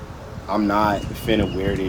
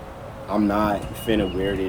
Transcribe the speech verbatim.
I'm not finna wear this